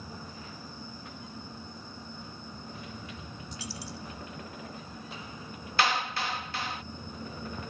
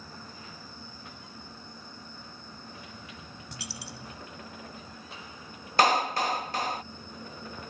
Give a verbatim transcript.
(no speech)